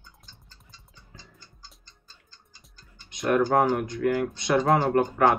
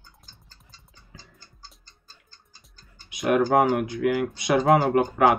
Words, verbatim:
Przerwano dźwięk, przerwano blok pracy.